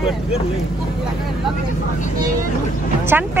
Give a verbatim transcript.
ฉันเป็น